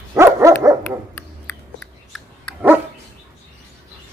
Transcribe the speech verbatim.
(no speech)